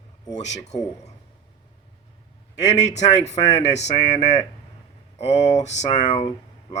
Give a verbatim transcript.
or Shakur. Any Tank fan that's saying that all sound